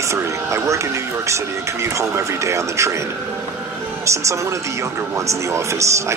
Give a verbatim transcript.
Three. I work in New York City and commute home every day on the train. Since I'm one of the younger ones in the office, I